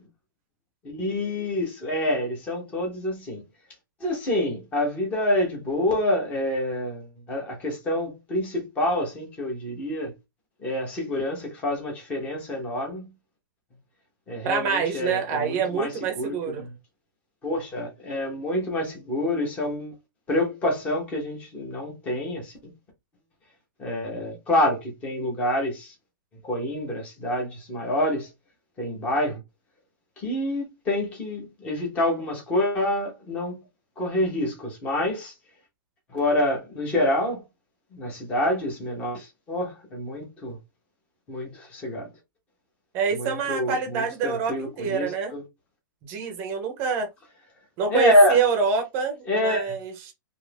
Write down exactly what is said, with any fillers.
Isso, é, eles são todos assim. Mas assim, a vida é de boa, é, a, a questão principal, assim, que eu diria, é a segurança, que faz uma diferença enorme. É, Para realmente mais, né? é, é Aí é muito mais muito mais seguro que seguro. Poxa, é muito mais seguro, isso é uma preocupação que a gente não tem, assim. É, claro que tem lugares, em Coimbra, cidades maiores, tem bairro, que tem que evitar algumas coisas para não correr riscos, mas agora, no geral, nas cidades menores, oh, é muito, muito sossegado, É, isso é uma muito, qualidade muito da Europa tranquilo com inteira, né? isso. Dizem, eu nunca, não conheci a É, Europa, é, mas